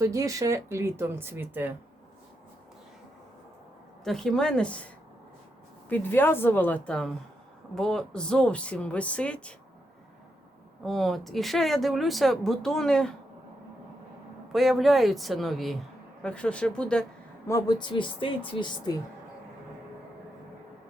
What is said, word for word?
тоді ще літом цвіте. Тахіменес підв'язувала там, бо зовсім висить. От. І ще я дивлюся, бутони появляються нові. Так що ще буде, мабуть, цвісти і цвісти.